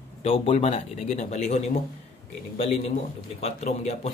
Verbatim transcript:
Double man na, di na gyud na balihon nimo. Kay ning bali nimo, double four mo gyapon.